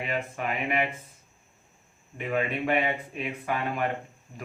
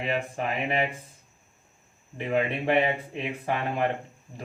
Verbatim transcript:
या sine x dividing by x, एक sign हमारे